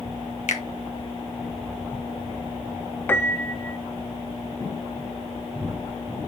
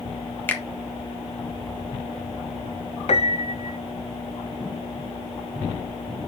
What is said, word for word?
(no speech)